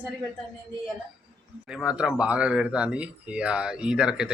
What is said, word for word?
చలి పెడతాంది ఎలా మాత్రం బాగా పెడతాంది. ఇక ఈ ధరకైతే